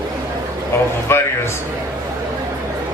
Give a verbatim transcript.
Oh, varios.